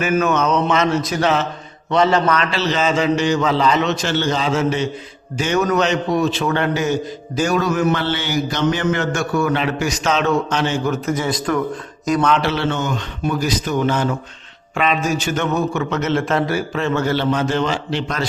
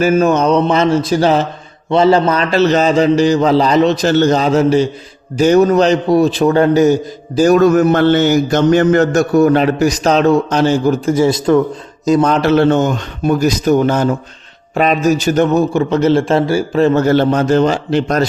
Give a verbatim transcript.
నిన్ను అవమానించిన వాళ్ళ మాటలు కాదండి, వాళ్ళ ఆలోచనలు కాదండి, దేవుని వైపు చూడండి, దేవుడు మిమ్మల్ని గమ్యం యొద్దకు నడిపిస్తాడు అని గుర్తు చేస్తూ ఈ మాటలను ముగిస్తూ ఉన్నాను. ప్రార్థించుదము. కృపగల తండ్రి, ప్రేమగల మా దేవ, నీ పరిశుద్ధ